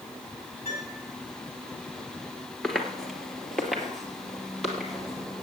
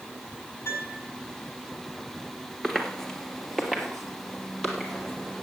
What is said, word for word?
(no speech)